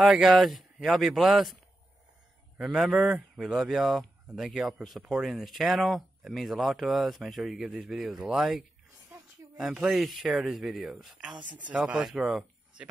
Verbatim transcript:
Alright guys, y'all be blessed. Remember, we love y'all and thank y'all for supporting this channel. It means a lot to us. Make sure you give these videos a like. And please share these videos. Allison says help bye. us grow.